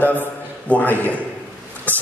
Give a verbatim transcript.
هدف معين.